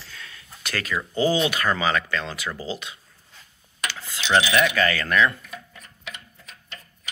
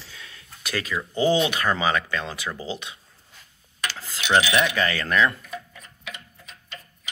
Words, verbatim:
Take your old harmonic balancer bolt, thread that guy in there,